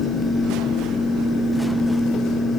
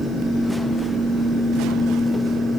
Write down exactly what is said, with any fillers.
(no speech)